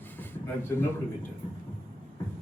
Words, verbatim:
నాకు చిన్నప్పుడు పెట్టారు.